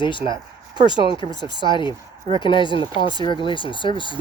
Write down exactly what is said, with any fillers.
Act, Personal Income Society of recognizing the policy, regulations, and services